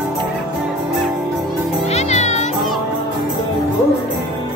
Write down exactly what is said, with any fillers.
(no speech)